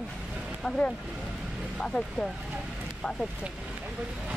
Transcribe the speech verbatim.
Mas Rian, Pak Sekjen, Pak Sekjen.